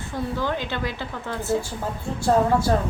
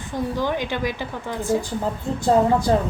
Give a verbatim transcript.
সুন্দর। এটা ওয়েটটা কত আছে? এটা হচ্ছে মাত্র চার আনা চার